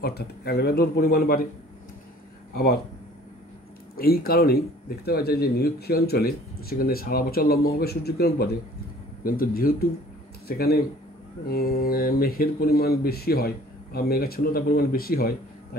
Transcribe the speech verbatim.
অর্থাৎ অ্যাভোগাড্রোর পরিমাণ বাড়ে। আবার এই কারণেই দেখতে পাওয়া যায় যে নিরক্ষীয় অঞ্চলে সেখানে সারা বছর লম্বাভাবে সূর্যকিরণ পড়ে, কিন্তু যেহেতু সেখানে মেঘের পরিমাণ বেশি হয় বা মেঘাচ্ছন্নতার পরিমাণ বেশি হয়,